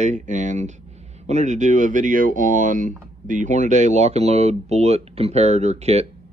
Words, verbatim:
and wanted to do a video on the Hornady lock and load bullet comparator kit